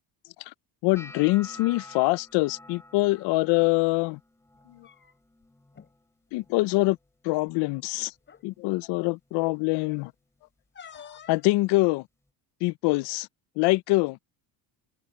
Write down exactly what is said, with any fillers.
What drains me fastest, people or uh, people's or uh, problems? People's or a problem. I think uh, people's like uh,